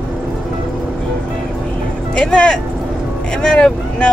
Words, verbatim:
Isn't that, isn't that a, no,